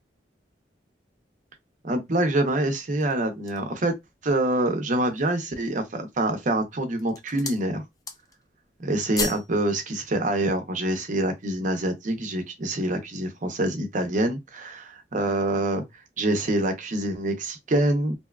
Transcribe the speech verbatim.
Un plat que j'aimerais essayer à l'avenir. En fait, heu, j'aimerais bien essayer enfin enfin faire un tour du monde culinaire. Essayer un peu ce qui se fait ailleurs. J'ai essayé la cuisine asiatique, j'ai q essayé la cuisine française, italienne, heu, j'ai essayé la cuisine mexicaine.